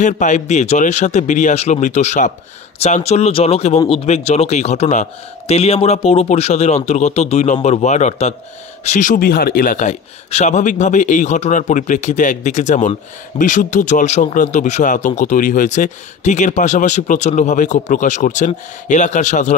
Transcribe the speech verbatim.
Pipe দিয়ে জলের সাথে বেরিয়ে আসলো মৃত সাপ। চাঞ্চল্যজনক এবং উদ্বেগজনক এই ঘটনা তেলিয়ামুড়া পৌর পরিষদের অন্তর্গত দুই নম্বর ওয়ার্ড অর্থাৎ শিশু বিহার এলাকায়। স্বাভাবিকভাবে এই ঘটনার পরিপ্রেক্ষিতে একদিকে যেমন বিশুদ্ধ জল সংক্রান্ত বিষয়ে আতঙ্ক তৈরি হয়েছে, ঠিক এর পাশাপাশি প্রচণ্ডভাবে ক্ষোভ প্রকাশ করছেন এলাকার সাধারণ